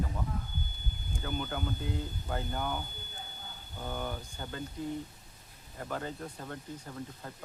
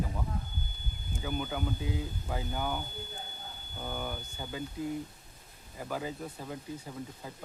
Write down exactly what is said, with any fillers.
tengok. Mungkin motamoti by now uh, seventy average of seventy seventy-five